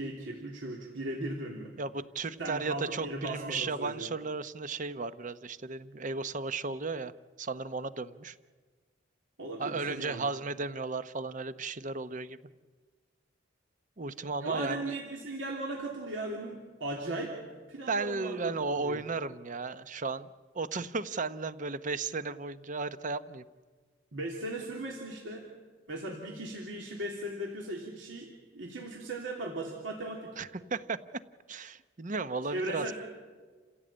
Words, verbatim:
iki, üçe üç, bire bir dönüyor. Ya bu Türkler ya da çok bilinmiş yabancı sorular arasında şey var biraz da işte dediğim gibi ego savaşı oluyor ya, sanırım ona dönmüş. Ha, ölünce şey hazmedemiyorlar falan, öyle bir şeyler oluyor gibi. Ultima ama ya yani... Netflix'in gel bana katıl ya, benim acayip ben, ben o oynarım ya şu an oturup senden böyle beş sene boyunca harita yapmayayım. beş sene sürmesin işte. Mesela bir kişi bir işi beş senede yapıyorsa iki kişi iki buçuk senede yapar. Basit matematik. Bilmiyorum, olabilir aslında.